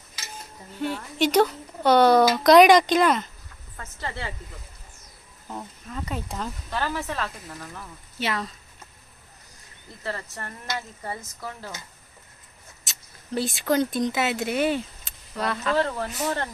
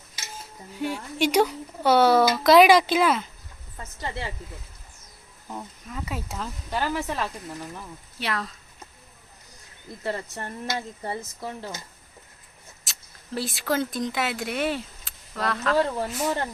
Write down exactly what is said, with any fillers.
ಇದು ಕರ್ಡ್ ಹಾಕಿಲ್ಲ. ಫಸ್ಟ್ ಅದೇ ಹಾಕಿದ್ದು. ಓ ಹಾಕಾಯ್ತಾ? ಗರಂ ಮಸಾಲ ಹಾಕಿದ್ನ ನಾನು. ಯಾ ಈ ಥರ ಚೆನ್ನಾಗಿ ಕಲಿಸ್ಕೊಂಡು ಬೇಯಿಸ್ಕೊಂಡು ತಿಂತಾ ಇದ್ರೆ ಒನ್ ಮೋರ್ ಒನ್ ಮೋರ್